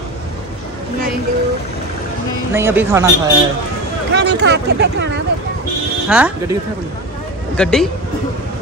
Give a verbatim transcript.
नहीं नहीं नहीं अभी खाना खाया है। खाना खा के पे खाना हाँ गड्डी गड्डी